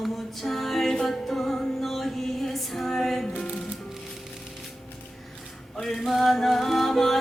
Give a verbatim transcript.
너무 짧았던 너희의 삶은 얼마나 많은